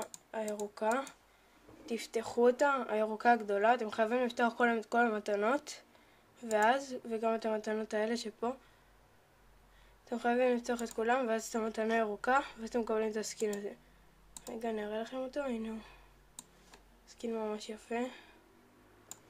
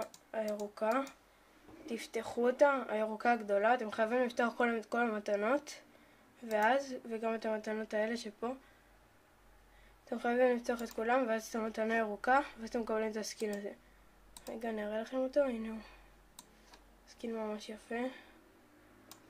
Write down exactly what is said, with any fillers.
הירוקה, תפתחו אותה, הירוקה הגדולה, אתם חייבים לפתוח כל, כל המתנות, ואז, וגם את המתנות האלה שפה, אתם חייבים לפתוח את כולם, ואז את המתנה ירוקה, ואז אתם מקבלים את הסקין הזה. רגע, נראה לכם אותו, הנה הוא. סקין ממש יפה.